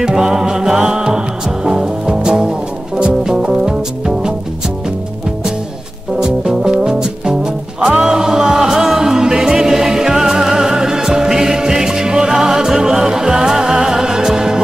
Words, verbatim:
वाला Allah'ım beni de gör, bir tek muradım var.